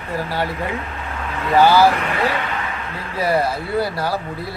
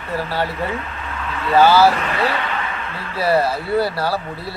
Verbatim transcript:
திறனாளிகள் யாருமே நீங்கள் ஐயோ என்னால் முடியல